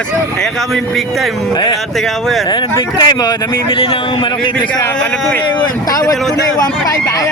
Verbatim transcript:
Kaya kami big time. Ate nga mo yan. Ayan, big time oh. Namimili ng manok dito sa Kalapit. Tawad ko na yung one five.